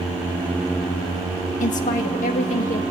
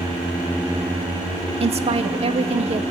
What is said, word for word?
In spite of everything he had